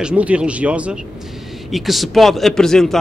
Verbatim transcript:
multirreligiosas e que se pode apresentar